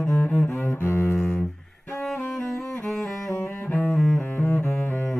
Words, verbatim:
(no speech)